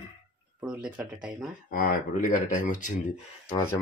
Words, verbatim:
ఇప్పుడు ఉల్లిగడ్డ టైమా ఇప్పుడు ఉల్లిగడ్డ టైం వచ్చింది